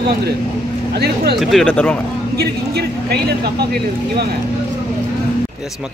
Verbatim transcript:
வந்துரு அதே கூட சிப்ஸ் கிட்ட தருவாங்க. இங்க இருக்கு இங்க இருக்கு கையில இருக்கு அப்பா கையில இருக்கு. இங்க வாங்க. எஸ்